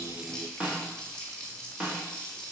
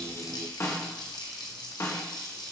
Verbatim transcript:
(no speech)